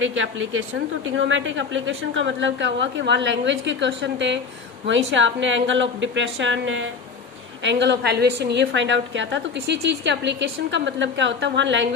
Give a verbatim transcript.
Application. तो trigonometric application का मतलब क्या हुआ कि वहाँ लैंग्वेज के क्वेश्चन थे, वहीं से आपने angle of depression, angle of elevation ये फाइंड आउट किया था। तो किसी चीज के एप्लीकेशन का मतलब क्या होता है, वहाँ लैंग्वेज